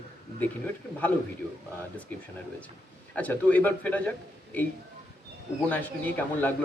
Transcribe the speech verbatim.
দেখে নিও, এটা ভালো ভিডিও ডেসক্রিপশনে রয়েছে। আচ্ছা, তো এবার ফেরা যাক এই উপন্যাসটা নিয়ে কেমন লাগলো